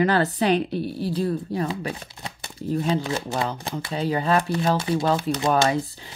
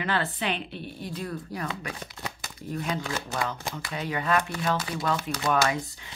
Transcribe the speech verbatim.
You're not a saint. You do, you know, but you handled it well, okay? You're happy, healthy, wealthy, wise.